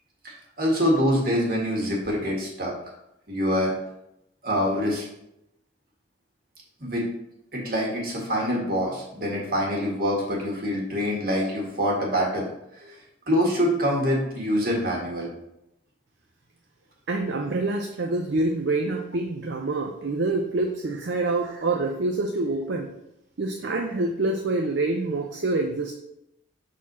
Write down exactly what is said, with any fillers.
Also, those days when your zipper gets stuck, you are uh, wrist with it like it's a final boss, then it finally works, but you feel drained like you fought a battle. Clothes should come with user manual. And umbrella struggles during rain are peak drama. Either it flips inside out or refuses to open. You stand helpless while rain mocks your existence.